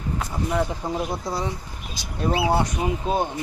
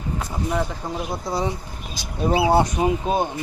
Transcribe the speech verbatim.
আপনারা এটা সংগ্রহ করতে পারেন এবং অসংখ্য